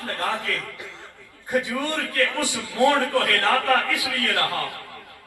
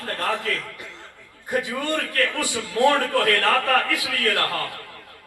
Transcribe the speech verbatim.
लगा के खजूर के उस मोड़ को हिलाता इसलिए रहा